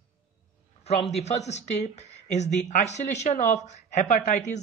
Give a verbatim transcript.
From the first step is the isolation of hepatitis